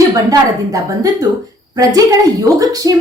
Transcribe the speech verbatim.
ಭಂಡಾರದಿಂದ ಬಂದದ್ದು ಪ್ರಜೆಗಳ ಯೋಗಕ್ಷೇಮ